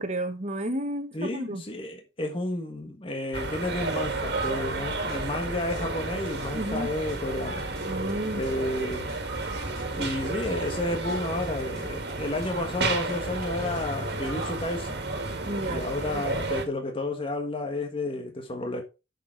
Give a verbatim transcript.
creo. No es Sí, japonés. sí, es un, eh, viene de un manga, que un- el manga es japonés y el manga Ujú. es coreano. Mm, Eh, y sí, ese es el boom ahora. El, el año pasado, hace dos años, era Jujutsu Kaisen. Y ya. ahora de, de lo que todo se habla es de, de Solo Leveling.